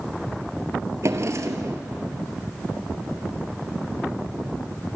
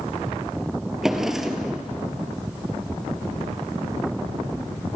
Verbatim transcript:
(no speech)